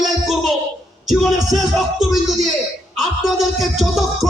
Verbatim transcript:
করব জীবনের শেষ রক্তবিন্দু দিয়ে আপনাদেরকে যতক্ষণ